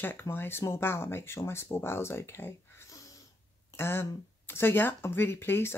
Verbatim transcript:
check my small bowel, make sure my small bowel's okay. Um, so yeah, I'm really pleased.